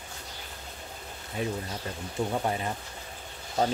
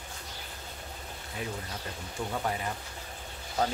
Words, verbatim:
ให้ดูนะครับเดี๋ยวผมซูมเข้าไปนะครับ